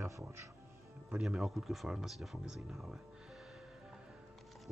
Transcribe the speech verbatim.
Airforge. Weil die haben mir auch gut gefallen, was ich davon gesehen habe.